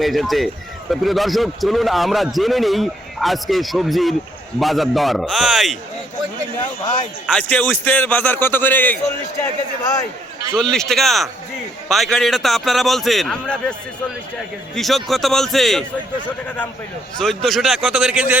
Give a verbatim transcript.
এসেছে। তো প্রিয় দর্শক, চলুন আমরা জেনে নেই আজকে সবজির বাজার দর। ভাই আজকে উস্তের বাজার কত করে? চল্লিশ টাকা কেজি ভাই। চল্লিশ টাকা পাইকারি, এটা তো আপনারা বলছেন। আমরা বেচছি চল্লিশ টাকা কেজি। কৃষক কত বলছে? চোদ্দশো টাকা দাম পাইলো। চোদ্দশো টাকা কত করে কেজি?